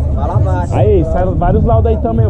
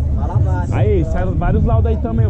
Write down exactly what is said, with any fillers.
Aí, saíram vários laudos aí também.